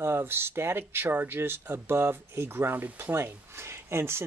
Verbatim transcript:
of static charges above a grounded plane. And since